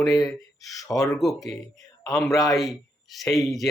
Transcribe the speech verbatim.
স্বর্গকে আমরাই সেই যে